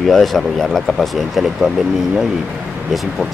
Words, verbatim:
A desarrollar la capacidad intelectual del niño y es importante.